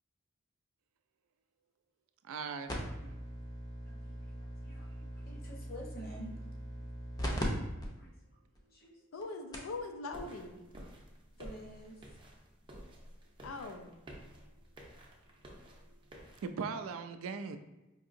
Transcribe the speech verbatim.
Alright. He's just listening. Who is who is loading? Liz. Oh. He probably on the game.